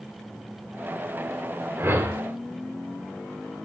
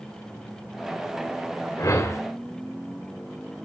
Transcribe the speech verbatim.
(no speech)